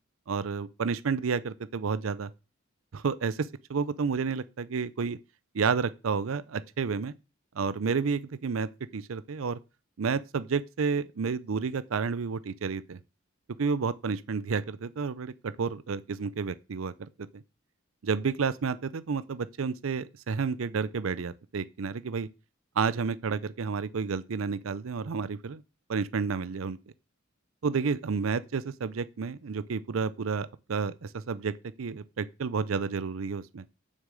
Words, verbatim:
और पनिशमेंट दिया करते थे बहुत ज़्यादा। तो ऐसे शिक्षकों को तो मुझे नहीं लगता कि कोई याद रखता होगा अच्छे वे में। और मेरे भी एक देखिए मैथ के टीचर थे और मैथ सब्जेक्ट से मेरी दूरी का कारण भी वो टीचर ही थे। क्योंकि वो बहुत पनिशमेंट दिया करते थे और बड़े कठोर अ, किस्म के व्यक्ति हुआ करते थे। जब भी क्लास में आते थे तो मतलब बच्चे उनसे सहम के डर के बैठ जाते थे एक किनारे कि भाई आज हमें खड़ा करके हमारी कोई गलती ना निकाल दें और हमारी फिर पनिशमेंट ना मिल जाए उनके। तो देखिए अ, मैथ जैसे सब्जेक्ट में जो कि पूरा पूरा आपका ऐसा सब्जेक्ट है कि प्रैक्टिकल बहुत ज़्यादा ज़रूरी है उसमें।